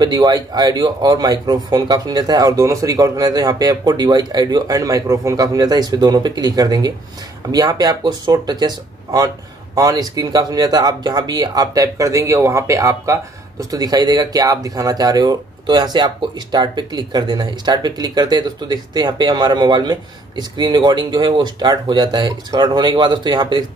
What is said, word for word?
पे device audio और microphone का ऑप्शन रहता है और दोनों से रिकॉर्ड करना है तो यहाँ पे आपको डिवाइस ऑडियो एंड माइक्रोफोन का ऑप्शन रहता है, इस पे दोनों पे क्लिक कर देंगे। अब यहाँ पे आपको show touches on on screen का ऑप्शन रहता है, आप जहाँ भी आप टाइप कर देंगे वहाँ पे आपका दोस्तों दिखाई देगा क्या आप दिखाना चाह रहे हो। तो यहाँ से आपको स्टार्ट पे क्लिक कर देना है। स्टार्ट पे क्लिक करते हैं दोस्तों देखते हैं यहाँ पे हमारा मोबाइल में स्क्रीन रिकॉर्डिंग जो है वो स्टार्ट हो जाता है। स्टार्ट होने के बाद दोस्तों यहाँ पे